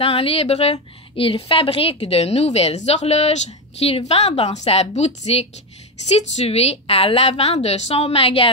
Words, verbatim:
temps libre, il fabrique de nouvelles horloges qu'il vend dans sa boutique située à l'avant de son magasin.